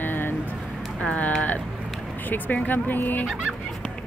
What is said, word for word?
and uh, Shakespeare and Company.